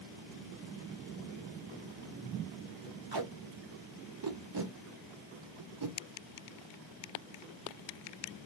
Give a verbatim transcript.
(no speech)